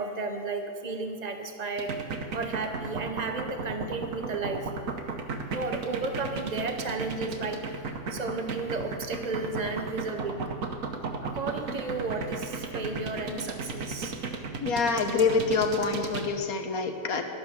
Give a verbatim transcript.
of them, like feeling satisfied or happy and having the content with a life, or overcoming their challenges by surmounting the obstacles and preserving. According to you, what is failure and success? Yeah, I agree with your points, what you said. Like, uh,